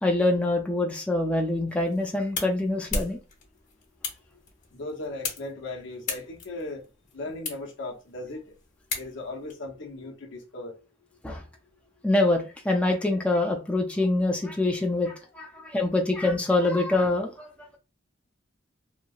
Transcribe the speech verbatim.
I learn uh, towards uh, valuing kindness and continuous learning. Those are excellent values. I think uh, learning never stops, does it? There is always something new to discover. Never. And I think uh, approaching a situation with empathy can solve a bit uh,